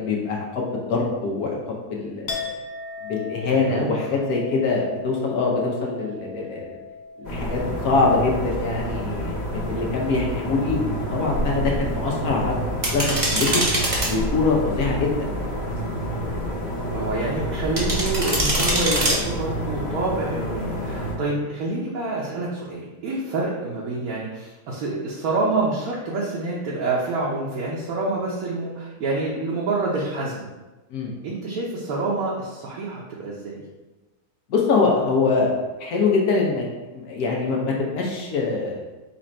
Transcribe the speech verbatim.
بيبقى عقاب بالضرب وعقاب بال بالإهانة وحاجات زي كده بتوصل آه، بتوصل لل لل لحاجات صعبة جدًا يعني من اللي كان بيحكيه لي، طبعًا بقى ده كان مأثّر على شخصيتي بصورة فظيعة جدًا. آه، يعني خلّيته إن هو يبقى برضه طابع للعنف. طيب خلّيني بقى أسألك سؤال، إيه الفرق ما بين يعني أصل الصرامة مش شرط بس إن هي بتبقى فيها عنف، يعني الصرامة بس لم يعني لمجرد الحزم، إمم. أنت شايف الصرامة الصحيحة بتبقى إزاي؟ بُص، هو هو حلو جدًا إنّك م يعني ما ما تبقاش